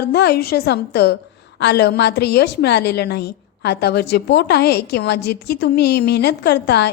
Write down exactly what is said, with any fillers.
अर्ध आयुष्य संपतं आलं मात्र यश मिळालेलं नाही. हातावरचे पोट आहे किंवा जितकी तुम्ही मेहनत करता